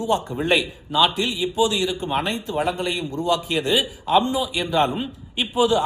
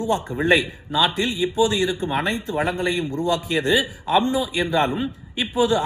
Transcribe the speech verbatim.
உருவாக்கவில்லை. நாட்டில் இப்போது இருக்கும் அனைத்து வளங்களையும் உருவாக்கியது அம்னோ என்றாலும் இப்போது